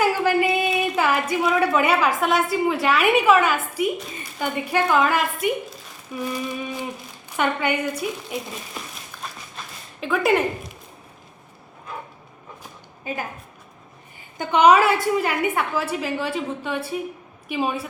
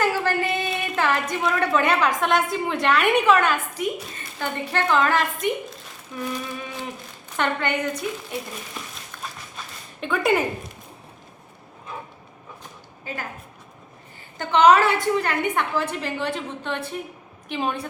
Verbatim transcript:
सांग मैंने तो आज मोर गोटे बढ़िया पार्सल आसी जानी कौन आसी तो देखिए कौन आसी सरप्राइज अच्छी ये गोटे नहीं एटा तो कौन अच्छी मुझे जानी साप अच्छी बेंग अच्छी भूत अच्छी कि मनीष